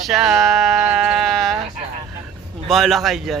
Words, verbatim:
Siya. Bahala kayo dyan.